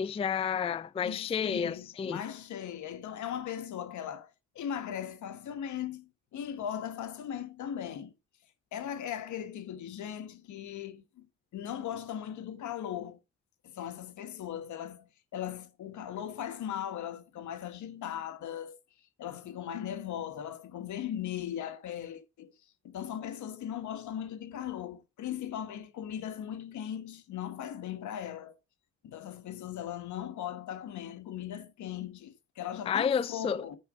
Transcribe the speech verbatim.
já mais cheia, Isso, assim. mais cheia. Então, é uma pessoa que ela emagrece facilmente e engorda facilmente também. Ela é aquele tipo de gente que não gosta muito do calor. São essas pessoas, elas, elas, o calor faz mal, elas ficam mais agitadas, elas ficam mais nervosas, elas ficam vermelhas, a pele. Então, são pessoas que não gostam muito de calor, principalmente comidas muito quentes, não faz bem para elas. Então, essas pessoas, ela não pode estar comendo comidas quentes, porque ela já tem Ai, eu sou, fogo.